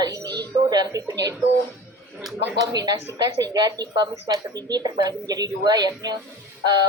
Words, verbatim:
ini itu dalam tipenya itu mengkombinasikan sehingga tipe mixed method ini terbagi menjadi dua, yakni uh,